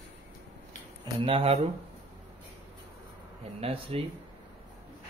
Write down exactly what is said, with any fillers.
हेन्ना हारू हेन्ना श्री